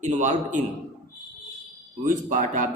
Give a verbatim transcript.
involved in? Which part of